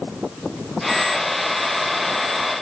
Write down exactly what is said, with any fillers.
(no speech)